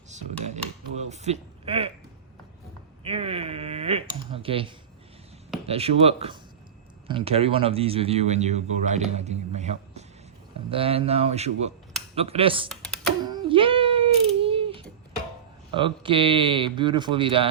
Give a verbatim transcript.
so that it will fit. Okay, that should work. And carry one of these with you when you go riding. I think it may help. And then now it should work. Look at this. Yay! Okay, beautifully done.